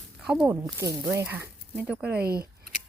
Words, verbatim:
เขาบ่นเก่งด้วยค่ะแม่ตุ๊กก็เลย